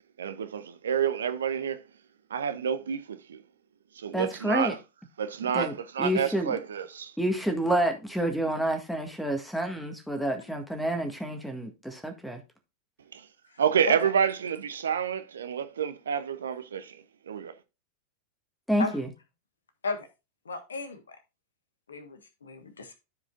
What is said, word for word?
and I'm good friends with Ariel and everybody in here. I have no beef with you. So That's let's great. Not, let's not, then let's not you escalate should, this. You should let JoJo and I finish a sentence without jumping in and changing the subject. Okay, everybody's going to be silent and let them have their conversation. There we go. Thank um, you. Okay. Well, anyway, we was we were just